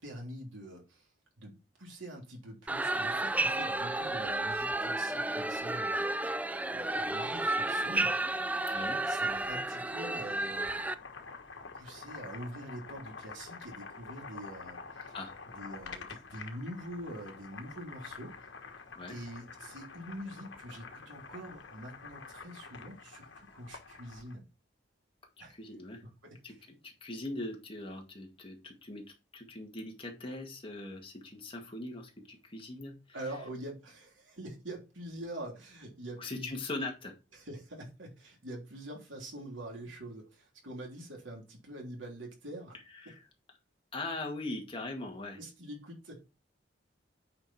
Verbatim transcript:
permis de, de pousser un petit peu plus. Pousser à ouvrir les portes du classique et découvrir des, euh, ah. des, euh, des, des, nouveaux, euh, des nouveaux morceaux. Ouais. Et c'est une musique que j'écoute encore maintenant très souvent, surtout quand je cuisine. Tu cuisines, ouais. ouais. Tu, tu cuisines, tu, alors tu, tu, tu, tu mets tout, toute une délicatesse, euh, c'est une symphonie lorsque tu cuisines. Alors, il y a, il y a plusieurs... Il y a c'est une sonate. Il y a plusieurs façons de voir les choses. Parce qu'on m'a dit ça fait un petit peu Hannibal Lecter. Ah oui, carrément, ouais. Parce qu'il écoute...